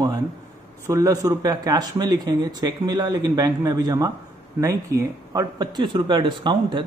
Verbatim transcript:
सोलह सौ रुपया कैश में लिखेंगे, चेक मिला लेकिन बैंक में अभी जमा नहीं किए, और पच्चीस रुपया डिस्काउंट है